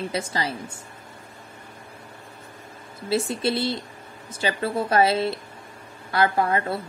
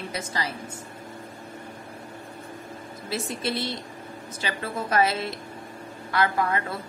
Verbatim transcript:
intestines. So basically, streptococci are part of